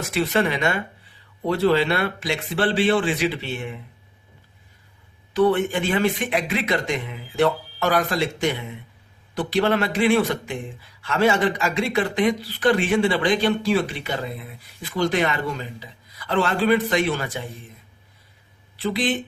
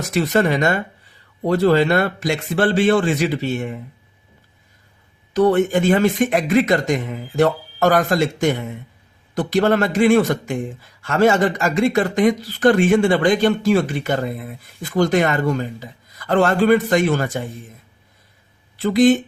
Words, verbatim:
Constitution है ना वो जो है ना फ्लेक्सिबल भी है और रिजिड भी है। तो यदि हम इसे एग्री करते हैं यदि और आंसर लिखते हैं तो केवल हम एग्री नहीं हो सकते, हमें अगर एग्री करते हैं तो उसका रीजन देना पड़ेगा कि हम क्यों एग्री कर रहे हैं। इसको बोलते हैं आर्गूमेंट, और वो आर्गूमेंट सही होना चाहिए। चूँकि